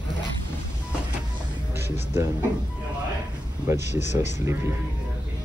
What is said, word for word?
She's done, but she's so sleepy.